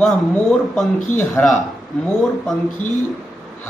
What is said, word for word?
वह मोर पंखी हरा, मोर पंखी